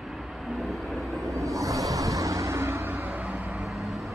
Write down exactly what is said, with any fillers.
(no speech)